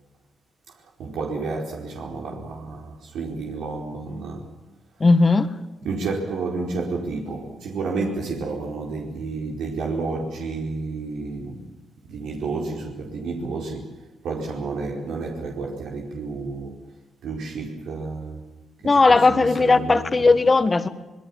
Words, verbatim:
un po' diversa, diciamo, dalla swinging London Mhm. di un certo, di un certo tipo. Sicuramente si trovano degli, degli alloggi dignitosi, super dignitosi, però diciamo non è, non è tra i quartieri più, più chic eh, che ci No, la cosa possono che mi dà essere al nord. fastidio di Londra sono